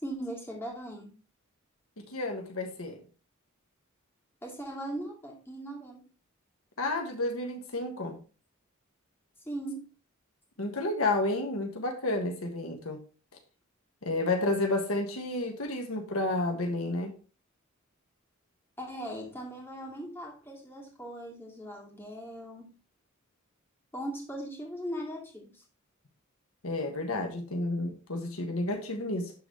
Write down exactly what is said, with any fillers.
Sim, vai ser Belém. E que ano que vai ser? Vai ser agora em nove- em novembro. Ah, de dois mil e vinte e cinco. Sim. Muito legal, hein? Muito bacana esse evento. É, vai trazer bastante turismo para Belém, né? É, e também vai aumentar o preço das coisas, o aluguel, pontos positivos e negativos. É verdade, tem positivo e negativo nisso.